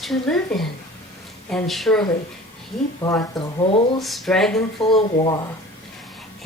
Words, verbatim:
to live in. And surely he bought the whole Stragonful of War.